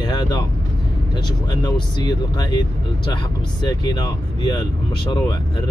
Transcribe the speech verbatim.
هذا كنشوفوا انه السيد القائد التحق بالساكنه ديال المشروع